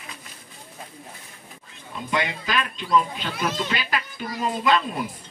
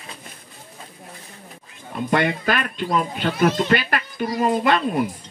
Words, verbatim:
Empat hektar cuma satu satu petak tuh rumah mau bangun.